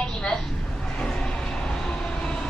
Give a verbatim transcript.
きます。